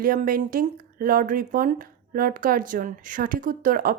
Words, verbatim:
William Bentinck, Lord Ripon, Lord Curzon. সঠিক উত্তর